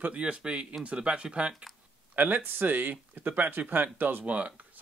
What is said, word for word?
put the U S B into the battery pack, and let's see if the battery pack does work.